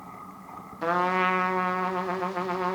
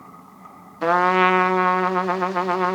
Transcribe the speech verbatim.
(no speech)